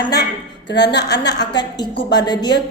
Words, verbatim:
anak, kerana anak akan ikut pada dia